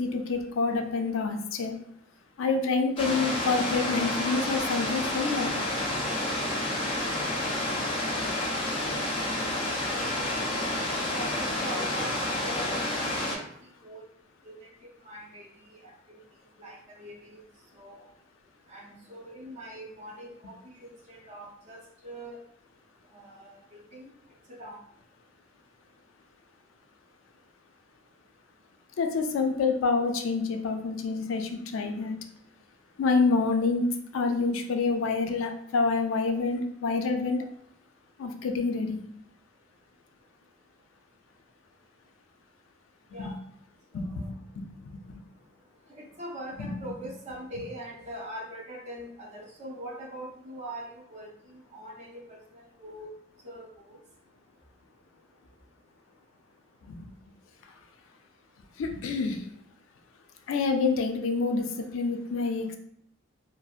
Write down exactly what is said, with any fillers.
to get caught up in the hustle? Are you trying to be corporate management or something similar? So relative my daily activities like a reading. So I'm solving my morning coffee instead of just uh, uh, dipping it around. That's a simple power change, a powerful changes. I should try that. My mornings are usually a viral, viral, viral wind of getting ready. Yeah. So it's a work in progress someday and uh, are better than others. So what about you? Are you working on any personal goals? Uh, goals? I have been trying to be more disciplined with my